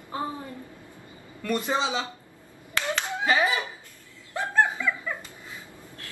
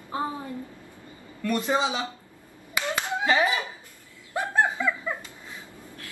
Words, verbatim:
On. मूसे वाला है